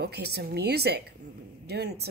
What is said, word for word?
Okay, so music. Doing some